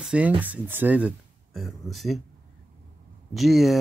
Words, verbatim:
things it says that uh, let's see G